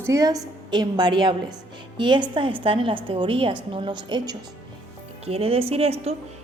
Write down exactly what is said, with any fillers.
conocidas en variables, y estas están en las teorías, no en los hechos. ¿Qué quiere decir esto?